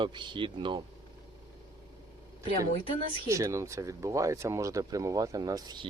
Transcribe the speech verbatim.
Необхідно. Прямуйте на схід. Чином це відбувається, можете прямувати на схід.